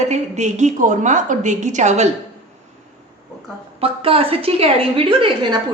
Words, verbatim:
देगी कोरमा और देगी चावल पक्का, सच्ची कह रही हूँ, वीडियो देख लेना।